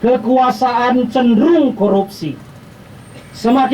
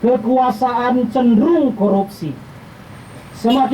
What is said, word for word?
kekuasaan cenderung korupsi. Semakin